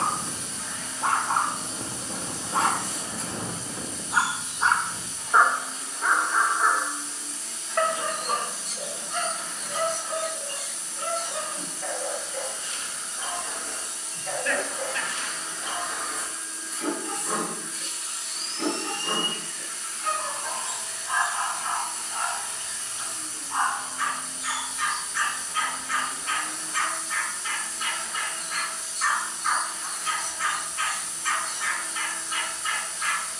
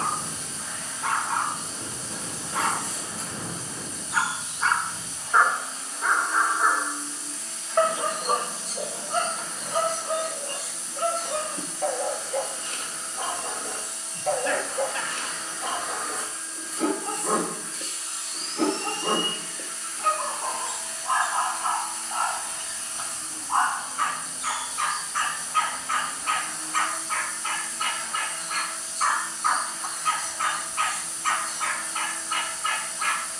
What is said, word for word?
(no speech)